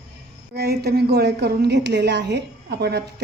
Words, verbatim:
काही इथं मी गोळे करून घेतलेले आहे. आपण आता